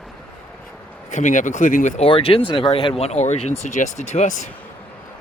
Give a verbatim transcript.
coming up, including with Origins, and I've already had one Origin suggested to us.